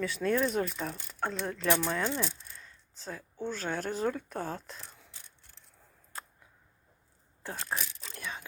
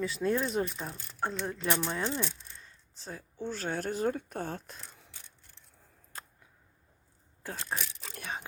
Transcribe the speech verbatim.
Смішний результат, але для мене це уже результат. Так, як